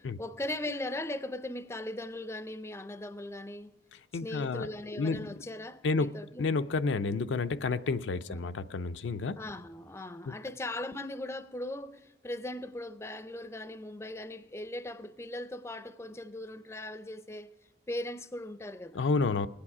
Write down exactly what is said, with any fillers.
హ్మ్. ఒక్కరే వెళ్లారా? లేకపోతే మీ తల్లిదండ్రులు గాని, మీ అన్నదమ్ములు గాని, ఇంకా స్నేహితులు గాని నే ఎవరైనా వచ్చారా నేను మీతోటి? నేనొక్కడినే అండి. ఎందుకనంటే కనెక్టింగ్ ఫ్లైట్స్ అన్నమాట అక్కడి నుంచి ఇంకా. ఆహా! ఆ! అంటే చాలా మంది గూడా ఇప్పుడు ప్రెజెంట్ ఇప్పుడు బెంగుళూరు గాని, ముంబై గాని ఎళ్ళేటప్పుడు పిల్లలతో పాటు కొంచెం దూరం ట్రావెల్ చేసే పేరెంట్స్ కూడా ఉంటారు గదా! అవునవును.